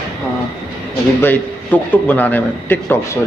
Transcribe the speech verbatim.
हाँ अभी भाई टुक टुक बनाने में टिकटॉक सॉरी